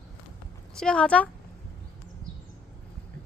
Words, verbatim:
집에 가자.